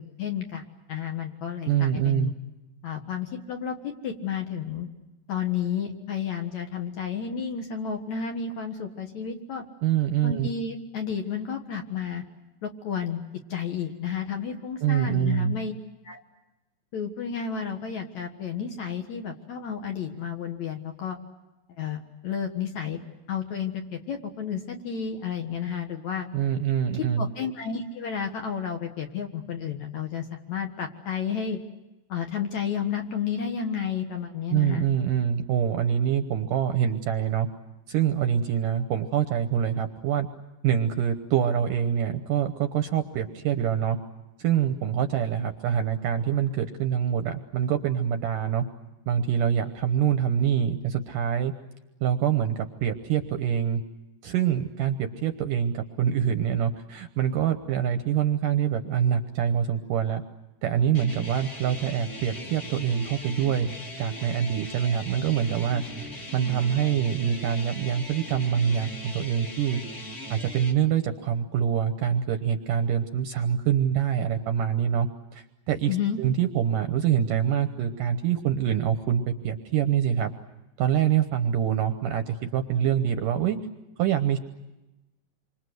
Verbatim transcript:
เช่นกันนะคะมันก็เลยอืกลายเป็นมๆอ่าความคิดลบๆที่ติดมาถึงตอนนี้พยายามจะทำใจให้นิ่งสงบนะคะมีความสุขกับชีวิตก็อืมบางทีๆอดีตมันก็กลับมารบกวนจิตใจอีกนะคะทำให้ฟุ้งอืซ่านมนะคะไม่ๆคือพูดง่ายๆว่าเราก็อยากจะเปลี่ยนนิสัยที่แบบชอบเอาอดีตมาวนเวียนแล้วก็เอ่อเลิกนิสัยเอาตัวเองไปเปรียบเทียบกับคนอื่นเสียทีอะไรอย่างเงี้ยนะคะหรือว่าอืคิดบวกได้ไหมมๆๆที่เวลาเขาเอาเราไปเปรียบเทียบกับคนอื่นอะเราจะสามารถปรับใจให้เอ่อทำใจยอมรับตรงนี้ได้ยังไงประมาณเนี้ยอืนะคะ มๆๆโอ้อันนี้นี่ผมก็เห็นใจเนาะซึ่งเอาจริงๆนะผมเข้าใจคุณเลยครับเพราะว่าหนึ่งคือตัวเราเองเนี่ยก็ก็ก็ชอบเปรียบเทียบอยู่แล้วเนาะซึ่งผมเข้าใจแหละครับสถานการณ์ที่มันเกิดขึ้นทั้งหมดอะมันก็เป็นธรรมดาเนาะบางทีเราอยากทำนู่นทำนี่แต่สุดท้ายเราก็เหมือนกับเปรียบเทียบตัวเองซึ่งการเปรียบเทียบตัวเองกับคนอื่นเนี่ยเนาะมันก็เป็นอะไรที่ค่อนข้างที่แบบอาหนักใจพอสมควรแล้ว แต่อันนี้เหมือนกับว่าเราจะแอบเปรียบเทียบตัวเองเข้าไปด้วยจากในอดีตใช่ไหมครับมันก็เหมือนกับว่ามันทำให้มีการยับยั้งพฤติกรรมบางอย่างของตัวเองที่อาจจะเป็นเนื่องด้วยจากความกลัวการเกิดเหตุการณ์เดิมซ้ำๆขึ้นได้อะไรประมาณนี้เนาะแต่อีอือฮึกสิ่งหนึ่งที่ผมอะรู้สึกเห็นใจมากคือการที่คนอื่นเอาคุณไปเปรียบเทียบนี่สิครับตอนแรกเนี่ยฟังดูเนาะมันอาจจะคิดว่าเป็นเรื่องดีแบบว่าอุ๊ยเขาอยากมี